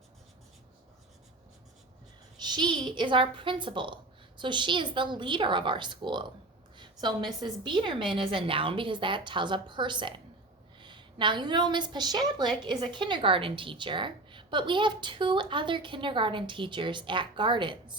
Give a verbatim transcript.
She is our principal. So she is the leader of our school. So Missus Biederman is a noun because that tells a person. Now, you know Miss Pashadlik is a kindergarten teacher, but we have two other kindergarten teachers at Gardens.